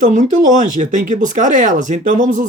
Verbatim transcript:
estão muito longe, eu tenho que buscar elas. Então vamos usar